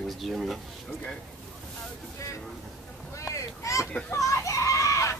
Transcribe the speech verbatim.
It's Jimmy. Okay.